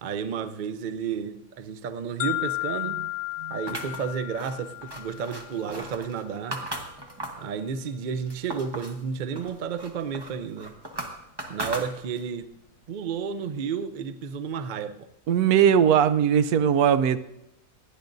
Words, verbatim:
Aí uma vez ele, a gente tava no rio pescando, aí ele foi fazer graça, gostava de pular, gostava de nadar. Aí nesse dia a gente chegou, pô, a gente não tinha nem montado acampamento ainda. Na hora que ele pulou no rio, ele pisou numa raia, pô. Meu amigo, esse é meu maior medo.